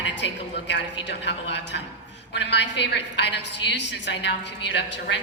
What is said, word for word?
and take a look at if you don't have a lot of time. One of my favorite items to use, since I now commute up to Renton,